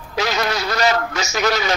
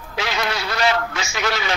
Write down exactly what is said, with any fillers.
এই জিনিসগুলো বেসিক্যালি